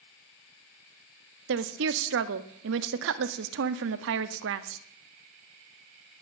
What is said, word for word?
There was fierce struggle, in which the cutlass was torn from the pirate's grasp.